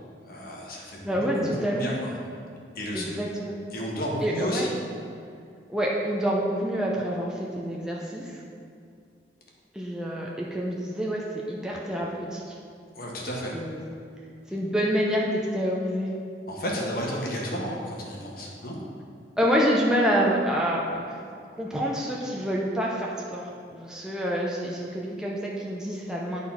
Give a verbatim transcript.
Heu, ça fait Bah, ouais, beaucoup, tout à beaucoup bien, fait. quoi et le s Exactement et on dort beaucoup et mieux heu, ouais. aussi. Ouais, on dort beaucoup mieux après avoir fait des exercices et heu et comme je disais, ouais, c'est hyper thérapeutique. Ouais, tout à fait. C'est c'est une bonne manière d'extérioriser. En fait, ça devrait être obligatoire, hein, quand on y pense, non? Heu, moi, j'ai du mal à à comprendre ceux qui veulent pas faire de sport ou ceux, heu j'ai j'ai une copine comme ça qui me dit: «Ça m'in»